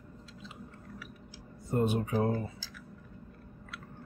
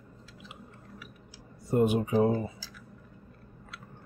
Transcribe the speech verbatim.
Those will go